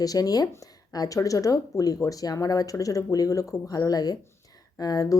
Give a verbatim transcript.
এসে নিয়ে ছোট ছোট পুলি করছি। আমার আবার ছোট ছোট পুলিগুলো খুব ভালো লাগে। দু